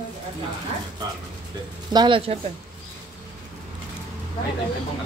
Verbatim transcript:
dale la chepe.